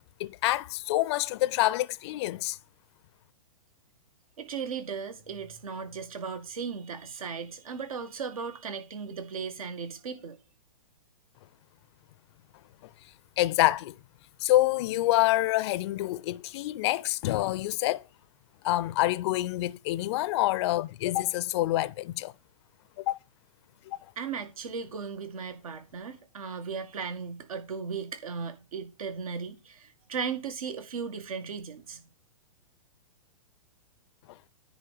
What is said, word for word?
It adds so much to the travel experience. It really does. It's not just about seeing the sights, uh, but also about connecting with the place and its people. Exactly. So you are heading to Italy next, uh, you said? Um, are you going with anyone or uh, is this a solo adventure? I'm actually going with my partner. Uh, we are planning a two week uh, itinerary, trying to see a few different regions.